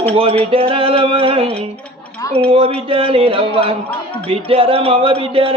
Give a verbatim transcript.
ఓ బిడ్డరాలమ్మ ఓ బిడ్డ నేనవ్వ బిడ్డరమవ బిడ్డ